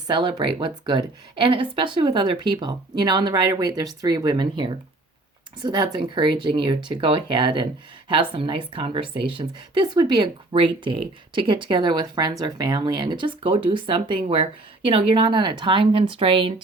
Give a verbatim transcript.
celebrate what's good, and especially with other people. You know, in the Rider-Waite, there's three women here. So that's encouraging you to go ahead and have some nice conversations. This would be a great day to get together with friends or family and just go do something where, you know, you're not on a time constraint.